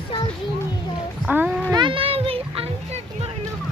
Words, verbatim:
So genius. Ah. Mama will answer tomorrow.